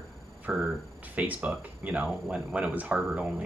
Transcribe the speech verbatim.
for Facebook, you know, when, when it was Harvard only.